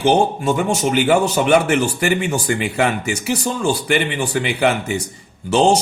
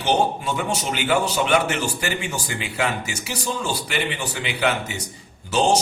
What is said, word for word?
nos vemos obligados a hablar de los términos semejantes. ¿Qué son los términos semejantes? Dos